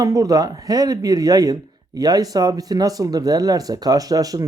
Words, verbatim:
Burada her bir yayın yay sabiti nasıldır derlerse karşılaştırın